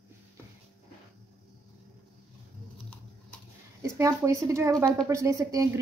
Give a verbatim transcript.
इस पर आप कोई से भी जो है वो बेल पेपर्स ले सकते हैं।